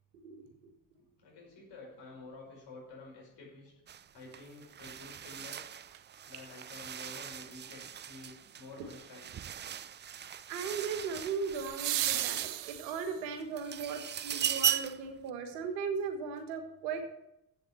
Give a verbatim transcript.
I can see that I am more of a short term escapist. I think a good thriller that I can enjoy on the weekend is more my style. And there's nothing wrong with that. It all depends on what you are looking for. Sometimes I want a quick